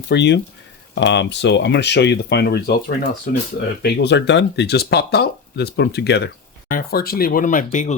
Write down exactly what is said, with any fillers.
for you. Um, so I'm going to show you the final results right now. As soon as uh, bagels are done, they just popped out. Let's put them together. Unfortunately, one of my bagels